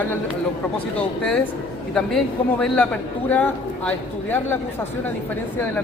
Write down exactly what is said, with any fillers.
los propósitos de ustedes y también cómo ven la apertura a estudiar la acusación a diferencia de la